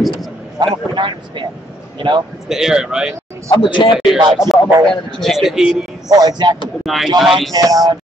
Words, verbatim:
I'm a forty-niners fan. You know, it's the era, right? I'm the champion. I'm a fan of the champions. It's the eighties. Oh, exactly. The nineties.